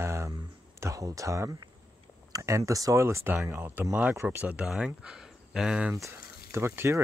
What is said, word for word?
um, the whole time, and the soil is dying out, the microbes are dying, and the bacteria